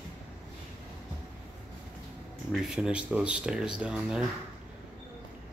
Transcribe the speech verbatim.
Refinish those stairs down there.